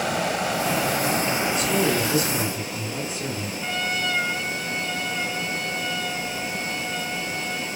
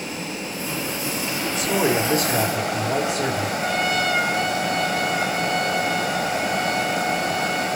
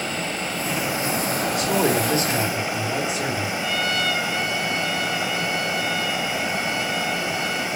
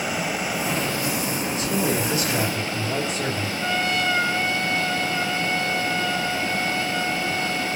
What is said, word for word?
Story of this chapter from White Servant.